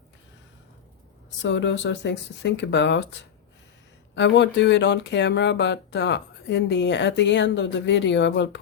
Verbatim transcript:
So those are things to think about. I won't do it on camera, but uh, in the at the end of the video I will put